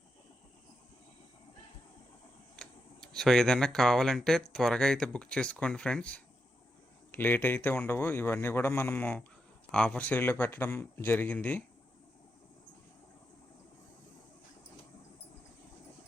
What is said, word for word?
So ఏదైనా కావాలంటే త్వరగా అయితే బుక్ చేసుకోండి ఫ్రెండ్స్, లేట్ అయితే ఉండవు. ఇవన్నీ కూడా మనము ఆఫర్ సేల్లో పెట్టడం జరిగింది.